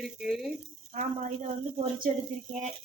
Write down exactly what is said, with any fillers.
இருக்கு. ஆமா, இதை வந்து பொரிச்சு எடுத்திருக்கேன்.